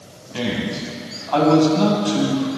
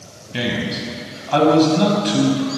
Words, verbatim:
James, I was not to